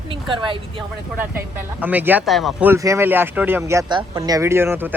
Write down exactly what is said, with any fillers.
Opening કરવા આવી હતી હમણાં થોડા ટાઈમ પહેલા. અમે ગયા હતા એમાં ફૂલ ફેમિલી આ સ્ટેડિયમ ગયા હતા પણ ત્યાં વિડીયો નહોતું.